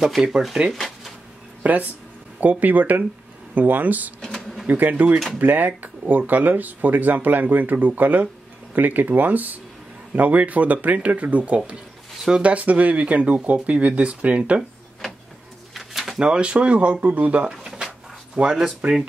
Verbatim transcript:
the paper tray. Press copy button once. You can do it black or colors. For example, I'm going to do color. Click it once. Now wait for the printer to do copy. So that's the way we can do copy with this printer. Now I'll show you how to do the wireless printing.